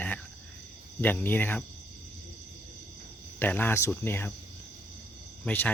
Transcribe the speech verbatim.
นะฮะอย่างนี้นะครับแต่ล่าสุดเนี่ยครับไม่ใช่